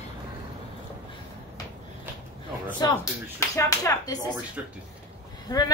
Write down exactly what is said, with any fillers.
No, so, chop chop, this all is restricted. Remember